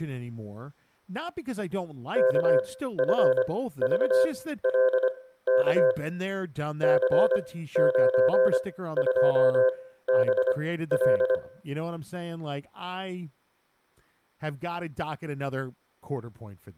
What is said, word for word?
anymore. Not because I don't like them. I still love both of them. It's just that I've been there, done that, bought the T-shirt, got the bumper sticker on the car. I created the fan club. You know what I'm saying? Like, I have got to dock it another quarter point for